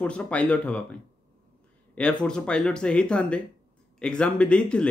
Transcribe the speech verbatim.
force pilot हवा पाई air force pilot से ही थांदे exam भी देई थिले